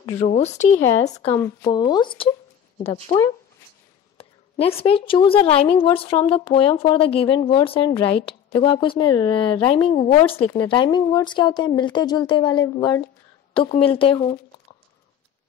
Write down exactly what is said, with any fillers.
Rosti has composed the poem. Next page, choose the rhyming words from the poem for the given words and write. देखो आपको इसमें rhyming words लिखने. Rhyming words क्या होते हैं? मिलते जुलते वाले वर्ड, तुक मिलते हो.